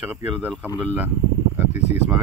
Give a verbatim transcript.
شغب يرد الحمد لله. Ati si Ismail.